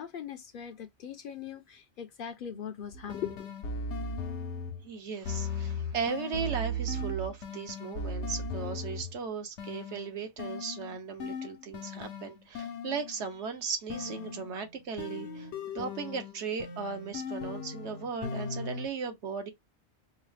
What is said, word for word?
and I swear the teacher knew exactly what was happening. Yes, everyday life is full of these moments. Grocery stores, cave elevators, random little things happen. Like someone sneezing dramatically, dropping a tray, or mispronouncing a word, and suddenly your body